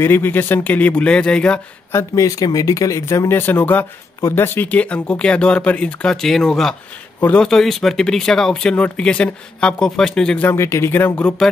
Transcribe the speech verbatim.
Verification के लिए बुलाया जाएगा। अंत में इसके मेडिकल एग्जामिनेशन होगा और दसवीं के अंकों के आधार पर इसका चयन होगा। और दोस्तों इस भर्ती परीक्षा का ऑफिशियल नोटिफिकेशन आपको फर्स्ट न्यूज एग्जाम के टेलीग्राम ग्रुप पर